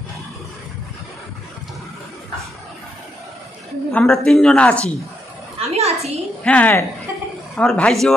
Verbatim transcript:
আমরা তিনজন আছি, আমিও আছি। হ্যাঁ, আমার ভাইজিও